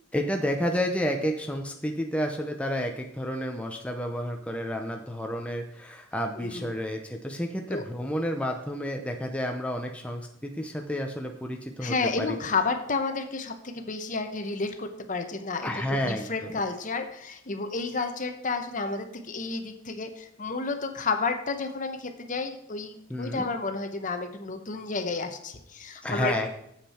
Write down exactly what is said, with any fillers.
এটা দেখা যায় যে একেক সংস্কৃতিতে আসলে তারা একেক ধরনের মসলা ব্যবহার করে, রান্নার ধরনের আ বিষয় হুম। রয়েছে। তো সেক্ষেত্রে ভ্রমণের মাধ্যমে দেখা যায় আমরা অনেক সংস্কৃতির সাথেই আসলে পরিচিত হ্যাঁ, হতে এবং পারি। খাবারটা আমাদেরকে সবথেকে বেশি আরকি রিলেট করতে পারে যে না এটা একটা হ্যাঁ, ডিফারেন্ট একদম। কালচার এবং এই কালচারটা আসলে আমাদের থেকে এই, এই দিক থেকে মূলত খাবারটা যখন আমি খেতে যাই ওই ওইটা হুম। আমার মনে হয় যে না আমি একটা নতুন জায়গায় আসছি। আমার হ্যাঁ।